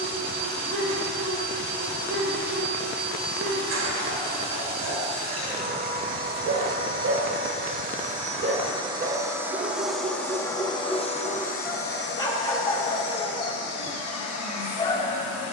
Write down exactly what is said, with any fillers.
(no speech)